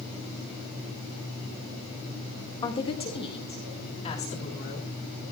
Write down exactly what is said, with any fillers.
Are they good to eat? Asked the Boolooroo.